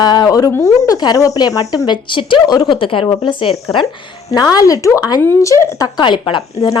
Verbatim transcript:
ஒரு மூன்று கருவேப்பிலையை மட்டும் வச்சுட்டு ஒரு கொத்து கருவேப்பிலை சேர்க்கிறேன். நாலு டு அஞ்சு தக்காளி பழம், இந்த